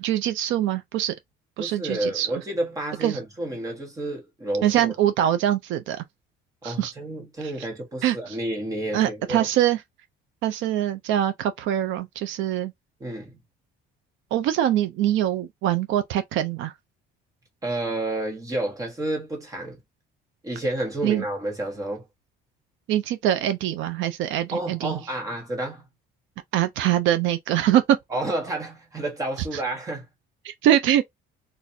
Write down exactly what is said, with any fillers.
Jujitsu 吗？不是，不是 Jujitsu，我记得巴西很出名的就是柔术，很像舞蹈这样子的。哦，这样这样应该就不是了。你你也学过？它是它是叫 Capoeira， 就是嗯，我不知道你你有玩过 Tekken 吗？呃，有，可是不长。以前很出名了，我们小时候。你记得 Eddie 吗？还是 Eddie？ 哦 Eddie 哦啊啊，知道。啊，他的那个哦，他的他的招数啦。对对。